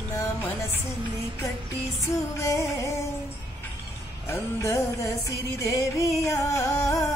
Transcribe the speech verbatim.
ನಾ ಮನಸ್ಸಲ್ಲಿ ಕಟ್ಟಿಸುವೆ ಅಂದದ ಸಿರಿದೇವಿಯ